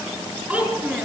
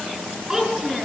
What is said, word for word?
Excellent.